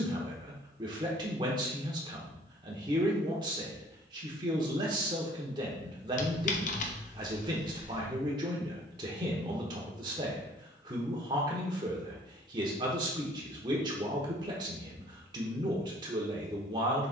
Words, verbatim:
However, reflecting whence he has come, and hearing what's said, she feels less self-condemned than indignant, as evinced by her rejoinder to him on the top of the stair, who hearkening further, hears other speeches, which, while perplexing him, do nought to allay the wild